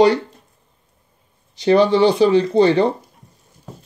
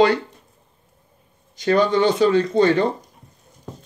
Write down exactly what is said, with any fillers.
voy llevándolo sobre el cuero.